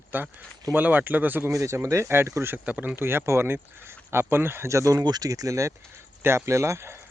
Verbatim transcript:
शकता, तुम्हाला वाटलं तसं तुम्ही त्याच्यामध्ये ॲड करू शकता, परंतु ह्या फवारणीत आपण ज्या दोन गोष्टी घेतलेल्या आहेत त्या आपल्याला